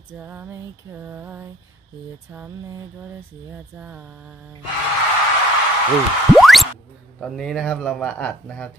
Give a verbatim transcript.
จะไม่เคยที่จะทำให้ตัวเธอเสียใจตอนนี้นะครับเรามาอัดนะครับ